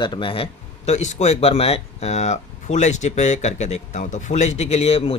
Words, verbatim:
में है, तो इसको एक बार मैं फुल एच डी पे करके देखता हूँ। तो फुल एच डी के लिए